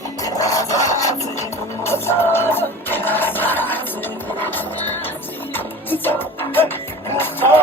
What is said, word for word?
(no speech)